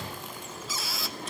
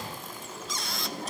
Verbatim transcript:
(no speech)